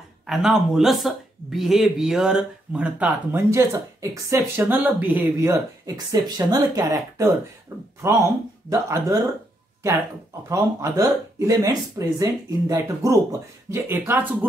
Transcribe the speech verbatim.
अनॉमलस behaviour म्हणतात. म्हणजेच exceptional behaviour, exceptional character from the other from other elements present in that group. म्हणजे एकाच group